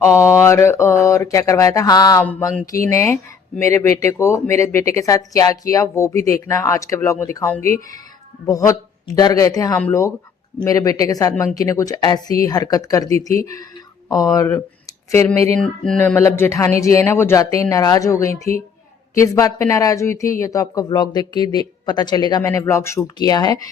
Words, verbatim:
और और क्या करवाया था, हाँ मंकी ने मेरे बेटे को मेरे बेटे के साथ क्या किया वो भी देखना, आज के व्लॉग में दिखाऊंगी। बहुत डर गए थे हम लोग, मेरे बेटे के साथ मंकी ने कुछ ऐसी हरकत कर दी थी। और फिर मेरी मतलब जेठानी जी है ना, वो जाते ही नाराज हो गई थी। किस बात पे नाराज हुई थी ये तो आपको व्लॉग देख के दे, पता चलेगा। मैंने व्लॉग शूट किया है।